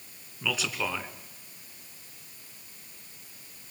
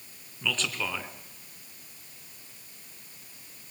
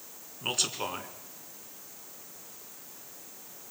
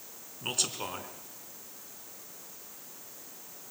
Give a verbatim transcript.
multiply,